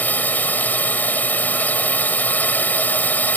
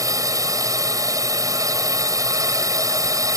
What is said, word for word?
(no speech)